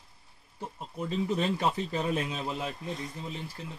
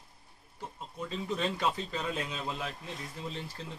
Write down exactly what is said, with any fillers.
तो according to range काफ़ी प्यारा लहंगा है वाला, इतने रीजनेबल रेंज के अंदर